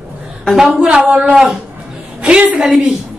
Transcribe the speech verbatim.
Bangura wallah khis galibi